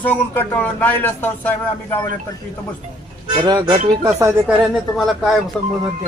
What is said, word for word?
सांगून कंटाळून नाही लसताव साहेब आम्ही गावाला तर्फे इथं बसतो. तर गट विकास अधिकाऱ्यांनी तुम्हाला काय संबोधन केलं?